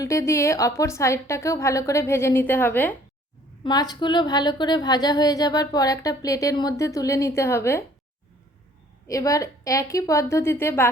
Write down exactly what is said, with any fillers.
উল্টে দিয়ে অপর সাইডটাকেও ভালো করে ভেজে নিতে হবে। মাছগুলো ভালো করে ভাজা হয়ে যাবার পর একটা প্লেটের মধ্যে তুলে নিতে হবে। এবার একই পদ্ধতিতে